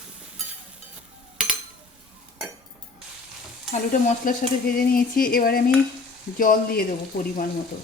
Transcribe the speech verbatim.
আলুটা মশলার সাথে ভেজে নিয়েছি, এবারে আমি জল দিয়ে দেবো পরিমাণ মতো।